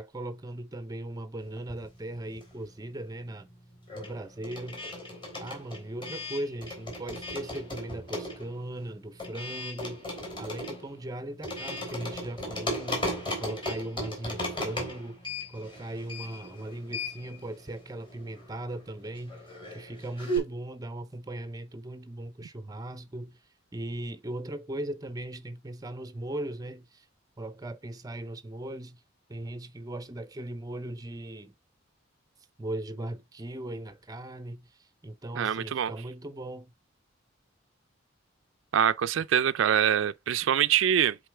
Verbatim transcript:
colocando também uma banana da terra aí cozida, né, na, no braseiro. Ah, mano, e outra coisa, gente, não pode esquecer também da toscana, do frango, além do pão de alho e da carne que a gente já falou, né? Colocar aí uma asinha de frango, colocar aí uma, uma linguicinha, pode ser aquela pimentada também, que fica muito bom, dá um acompanhamento muito bom com o churrasco. E outra coisa também, a gente tem que pensar nos molhos, né? Colocar, pensar aí nos molhos. Tem gente que gosta daquele molho de molho de barbecue aí na carne. Então, É assim, muito bom. fica muito bom. Ah, com certeza, cara. É, principalmente.